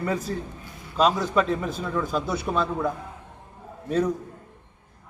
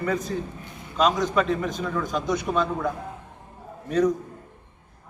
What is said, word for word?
MLC Congress party MLC ఉన్నటువంటి సంతోష్ కుమార్ను కూడా మీరు